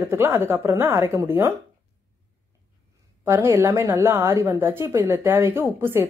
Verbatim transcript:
எடுத்துக்கலாம். அதுக்கப்புறம் தான் அரைக்க முடியும். பாருங்கள் எல்லாமே நல்லா ஆறி வந்தாச்சு. இப்போ இதில் தேவைக்கு உப்பு சேர்த்து